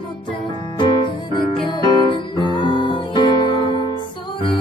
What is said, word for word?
(no speech)